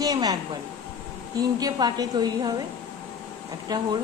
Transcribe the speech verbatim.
Same একবারে তিনটে পার্টে তৈরি হবে। একটা হলো